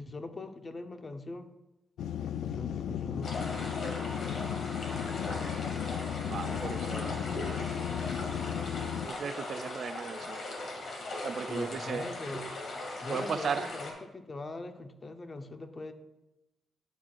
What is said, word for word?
Si solo puedo escuchar la misma canción, escucho, escucho música. Ah, por eso. No creo que tengas la misma canción. O sea, porque yo qué sé, puedo pasar. El efecto que te va a dar escuchar esa canción después